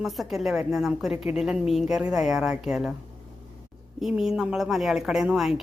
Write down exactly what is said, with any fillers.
ക്രിസ്മസൊക്കെ അല്ലേ വരുന്നത്, നമുക്കൊരു കിടിലൻ മീൻ കറി തയ്യാറാക്കിയാലോ. ഈ മീൻ നമ്മൾ മലയാളിക്കടയിൽ നിന്ന് വാങ്ങിക്കും.